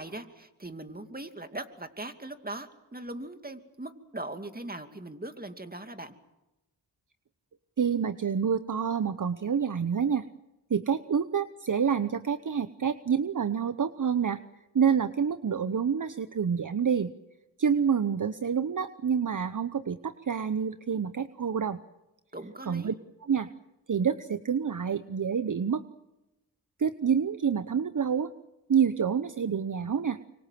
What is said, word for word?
đó thì mình muốn biết là đất và cát cái lúc đó nó lún tới mức độ như thế nào khi mình bước lên trên đó đó bạn? Khi mà trời mưa to mà còn kéo dài nữa nha, thì cát ướt á, sẽ làm cho các cái hạt cát dính vào nhau tốt hơn nè, nên là cái mức độ lún nó sẽ thường giảm đi. Chân mừng vẫn sẽ lún đó, nhưng mà không có bị tách ra như khi mà cát khô đâu. Cũng có Còn lý. bên đó nha, thì đất sẽ cứng lại, dễ bị mất kết dính khi mà thấm nước lâu á. Nhiều chỗ nó sẽ bị nhão nè,